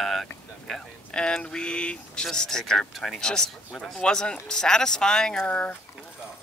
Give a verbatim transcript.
Uh, yeah. And we just take our tiny house with us. Wasn't satisfying or